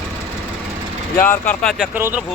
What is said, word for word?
ਯਾਰ ਕਰਤਾ ਚੱਕਰ ਉਧਰ